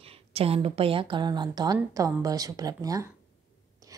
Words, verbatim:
Jangan lupa ya kalau nonton tombol subscribe-nya.